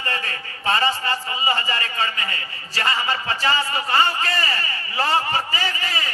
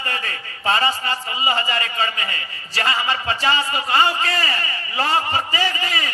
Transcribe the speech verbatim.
दे दे। पारसनाथ सोलह हजार एकड़ में है, जहाँ हमारे पचास गो गाँव के लोग प्रत्येक दिन